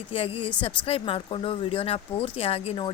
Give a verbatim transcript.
ರೀತಿಯಾಗಿ ಸಬ್ಸ್ಕ್ರೈಬ್ ಮಾಡಿಕೊಂಡು ವಿಡಿಯೋನ ಪೂರ್ತಿಯಾಗಿ ನೋಡಿ.